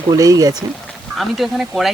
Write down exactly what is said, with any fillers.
গলেই গেছে। আমি তো এখানে কড়াই